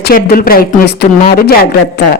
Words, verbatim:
ప్రత్యర్థులు ప్రయత్నిస్తున్నారు, జాగ్రత్త.